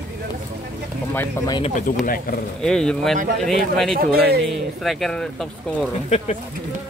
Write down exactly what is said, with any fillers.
Pemain-pemainnya baju Leker. Eh, pemain ini pemain idola ini striker top score.